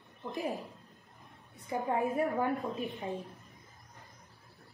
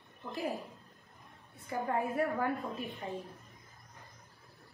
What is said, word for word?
Okay, इसका price है one forty five.